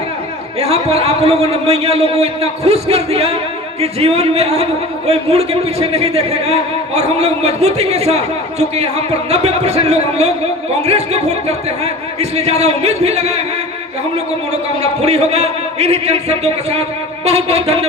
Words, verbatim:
यहाँ पर आप लोगों ने मैया लोगों को इतना खुश कर दिया कि जीवन में अब कोई मुड़ के पीछे नहीं देखेगा और हम लोग मजबूती के साथ, चूंकि यहाँ पर नब्बे परसेंट लोग हम लोग कांग्रेस को वोट करते हैं, इसलिए ज्यादा उम्मीद भी लगाए हैं कि हम लोग को मनोकामना पूरी होगा। इन्हीं चंद शब्दों के साथ बहुत बहुत धन्यवाद।